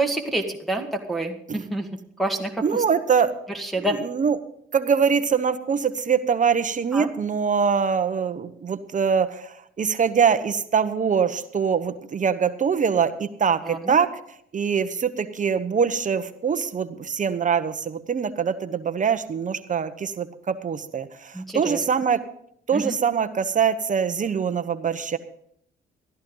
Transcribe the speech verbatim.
Секретик, да, такой? Квашеная Ну, капуста это, в борще, да? ну, как говорится, на вкус и цвет товарища нет, А. но, э, вот, э, исходя из того, что вот я готовила и так, и Так. так, и всё-таки больше вкус вот всем нравился вот именно когда ты добавляешь немножко кислой п капусты. То же Интересно. самое то же Мгм. самое касается зелёного борща.